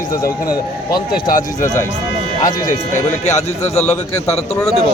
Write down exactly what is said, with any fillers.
ওখানে পঞ্চাশটা আজিজরা চাইছে আজিজ আইছে তাই বলে কি আজিজরা লগে তারা তুলনা দেব